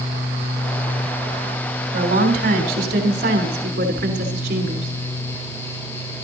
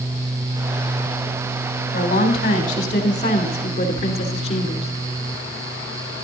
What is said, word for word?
For a long time she stood in silence before the princess's chambers.